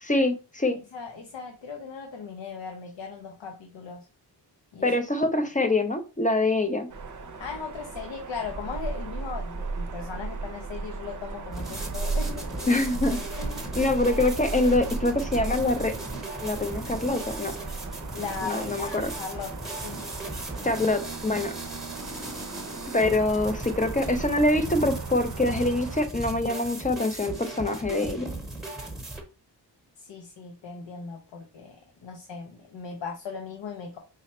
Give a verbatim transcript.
Sí, sí, Esa, esa creo que no la terminé de ver, me quedaron dos capítulos. Y pero eso. esa es otra serie, ¿no? La de ella. Ah, es otra serie, claro, como es el mismo el personaje está en la serie, yo lo tomo como que es todo. No, pero creo que, el de, creo que se llama la, re, la reina Carlota, no, La no, no me reina acuerdo. Charlotte. Charlotte, bueno, pero sí creo que esa no la he visto, pero porque desde el inicio no me llama mucho la atención el personaje de ella. Sí, sí, te entiendo, porque, no sé, me pasó lo mismo y me